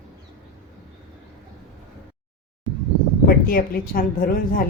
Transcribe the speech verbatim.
पट्टी आपली छान भरून झाली.